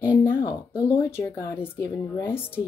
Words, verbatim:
And now the Lord your God has given rest to